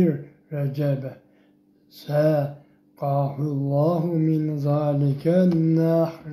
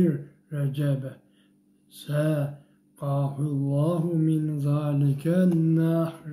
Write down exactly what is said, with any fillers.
Recep ساقه الله من ذلك النحر